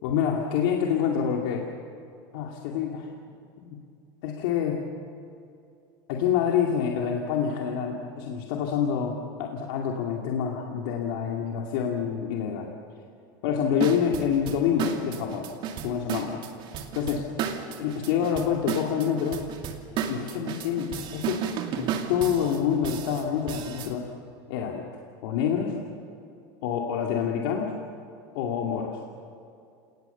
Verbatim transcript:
Pues mira, qué bien que te encuentro porque ah, es que, te- es que aquí en Madrid, eh, en España en general, se nos está pasando a- algo con el tema de la inmigración ilegal. Por ejemplo, yo vine el domingo de Japón, hace una semana. Entonces, llego al aeropuerto, cojo el metro y es que me siento, es que todo el mundo que estaba dentro del metro eran o negros, o, o latinoamericanos, o moros.